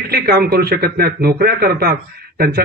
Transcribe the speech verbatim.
काम करू शकत नाहीत, नोकऱ्या करतात, त्यांच्या